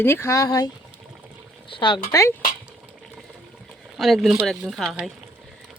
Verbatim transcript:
দিনই খাওয়া হয় শাকটাই, অনেকদিন পর একদিন খাওয়া হয়।